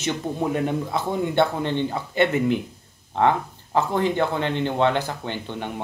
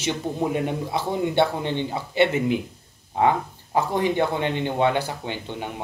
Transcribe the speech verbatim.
po mula na, ako hindi ako naniniwala, even me, ha? Ako hindi ako naniniwala sa kwento ng